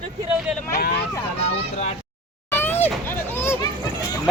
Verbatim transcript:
फिरवलेलं माहिती आहे का?